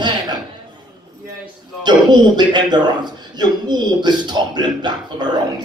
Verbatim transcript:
hand. Yes, Lord. You move the endurance. You move the stumbling block from around